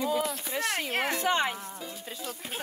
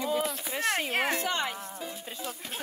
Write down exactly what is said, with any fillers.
О, красиво. Зайчик.